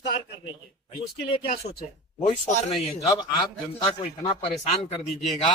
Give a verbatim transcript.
कार्य कर रही है, उसके लिए क्या सोचे? कोई सोच नहीं है। जब आप जनता को इतना परेशान कर दीजिएगा